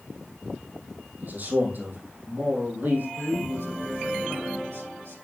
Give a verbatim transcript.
It's a sort of moral leaf.